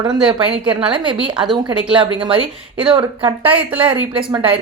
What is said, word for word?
தொடர்ந்து பயணிக்கிறனால மேபி அதுவும் கிடைக்கல அப்படிங்கிற மாதிரி ஏதோ ஒரு கட்டாயத்தில் ரீப்ளேஸ்மெண்ட் ஆயிருக்கு.